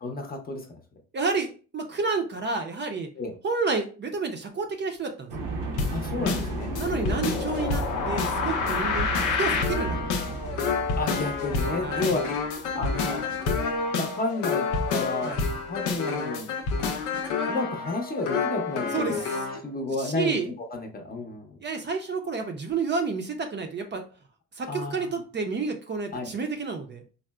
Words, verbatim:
どんな葛藤ですかね、それ。やはり、ま、苦難から、やはり、ええ。本来ベートーベンって社交的な人だったんですよ。あ、そうなんですね。なのに難聴になって、すごく人を避けるようになった。あ、逆にね。要は、あの、わかんないから、多分、うまく話ができなくなる。そうです。中国語は何言ってるかわかんないから。うん。いや、最初の頃やっぱり自分の弱み見せたくないと、やっぱ作曲家にとって耳が聞こえないって致命的なので。